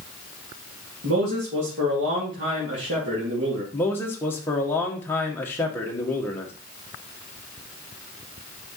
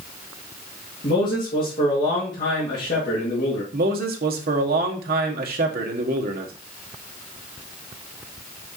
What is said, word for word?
Moses was for a long time a shepherd in the wilderness. Moses was for a long time a shepherd in the wilderness.